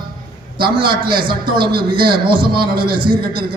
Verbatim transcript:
தமிழ்நாட்டில் சட்ட ஒழுங்கு மிக மோசமான நிலையில் சீர்கெட்டு இருக்கிற